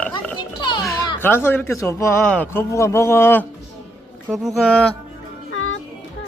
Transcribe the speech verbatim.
어떡해. 가서 이렇게 줘봐. 거북아 먹어. 거북아.